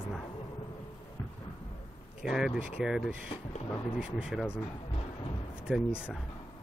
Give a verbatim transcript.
Kiedyś, kiedyś bawiliśmy się razem w tenisa.